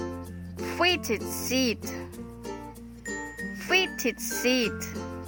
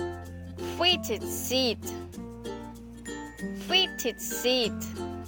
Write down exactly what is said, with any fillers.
Fitted seat. Fitted seat.